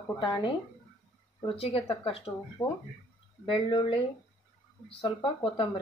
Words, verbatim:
ಪುಟಾಣಿ, ರುಚಿಗೆ ತಕ್ಕಷ್ಟು ಉಪ್ಪು, ಬೆಳ್ಳುಳ್ಳಿ, ಸ್ವಲ್ಪ ಕೊತ್ತಂಬರಿ.